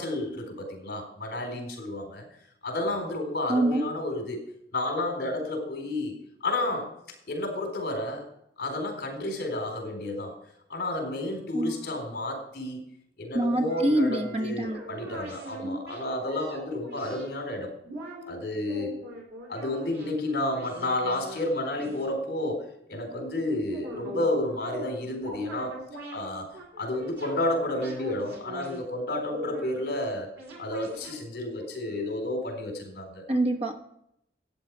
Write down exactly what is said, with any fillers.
ஹிமாச்சல் இருக்கு பார்த்தீங்களா? மணாலின்னு சொல்லுவாங்க. அதெல்லாம் வந்து ரொம்ப ஆமா. அருமையான ஒரு இது. நான்லாம் அந்த இடத்துல போயி ஆனா என்ன பொறுத்தவர அதெல்லாம் கண்ட்ரி சைடு ஆக வேண்டியது தான். ஆனா அத மெயின் ம். டூரிஸ்ட்டா மாத்தி, என்னென்னமோ மாத்தி இப்படி நடந்து பண்ணிட்டாங்க. பண்ணிட்டாங்க. ஆமா. ஆனா அதெல்லாம் வந்து ரொம்ப அருமையான இடம். அது அது வந்து இன்னைக்கு நான் ம நான் லாஸ்ட் இயர் மணாலி போறப்போ, எனக்கு வந்து ரொம்ப ஒரு மாரி தான் இருந்தது. ஏன்னா, ஆ அது வந்து கொண்டாடப்பட வேண்டிய இடம். ஆனா இவங்க கொண்டாட்டம்ன்ற பேர்ல அத வச்சு செஞ்சு வச்சு ஏதோ ஏதோ பண்ணி வச்சிருந்தாங்க. கண்டிப்பா.